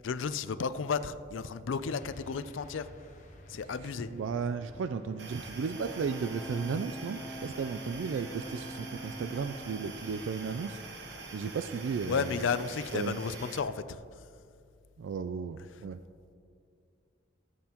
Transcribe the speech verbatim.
Jon Jones, il veut pas combattre. Il est en train de bloquer la catégorie tout entière. C'est abusé. Bah, je crois que j'ai entendu dire qu'il voulait se battre là. Il devait faire une annonce, non? Je sais pas si t'avais entendu. Là, il postait sur son compte Instagram qu'il devait faire une annonce. Mais j'ai pas suivi. Euh... Ouais, mais il a annoncé qu'il avait un nouveau sponsor en fait. Oh, ouais.